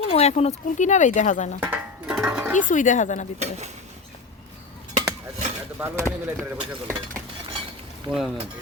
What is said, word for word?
কোনো এখনো কোন কিনারাই দেখা যায় না, কিছুই দেখা যায় না ভিতরে।